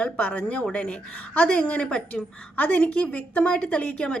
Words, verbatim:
പറഞ്ഞ ഉടനെ അതെങ്ങനെ പറ്റും? അതെനിക്ക് വ്യക്തമായിട്ട് തെളിയിക്കാൻ പറ്റും.